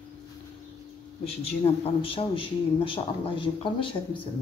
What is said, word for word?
باش تجينا مقرمشه ويجي ما شاء الله يجي مقرمش هاد المسمن.